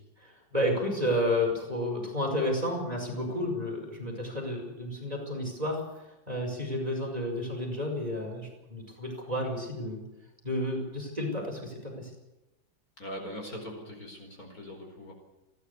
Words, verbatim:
Bah, écoute, heu, trop trop intéressant, merci beaucoup. Je je me tâcherai de de me souvenir de ton histoire, heu, si j'ai besoin de de changer de job et heu, j de trouver le courage aussi de de de sauter le pas parce que c'est pas facile. Ah bah, merci à toi pour tes questions, c'est un plaisir de pouvoir.